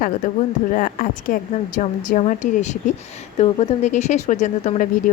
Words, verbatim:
স্বাগত বন্ধুরা, আজকে একদম জমজমাটি রেসিপি। তো প্রথম থেকে শেষ পর্যন্ত তোমরা ভিডিও